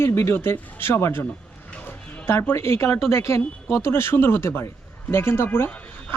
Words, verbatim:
ভিডিওতে সবার জন্য। তারপর এই কালারটা দেখেন কতটা সুন্দর হতে পারে, দেখেন তো আপুরা।